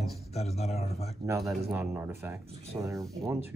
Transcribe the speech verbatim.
That is not an artifact? No, that is not an artifact. So there are one, two,